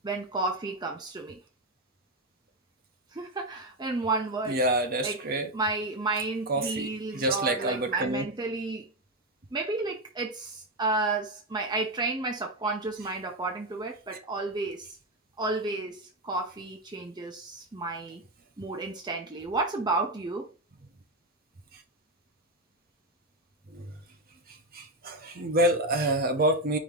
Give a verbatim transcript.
when coffee comes to me. In one word, Yeah, that's like great. my mind Coffee, heals, just or like like Albert I Camus. mentally, maybe like it's uh s- my I train my subconscious mind according to it, but always always coffee changes my mood instantly. What's about you? Well, uh, about me.